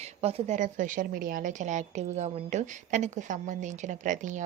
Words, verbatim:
Vasudhara social మీడియాలో చాలా యాక్టివ్గా ఉంటూ తనకు సంబంధించిన ప్రతి